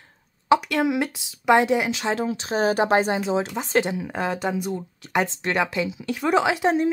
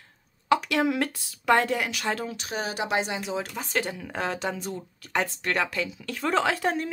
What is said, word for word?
ob ihr mit bei der Entscheidung dabei sein sollt, was wir denn äh, dann so als Bilder painten. Ich würde euch dann nämlich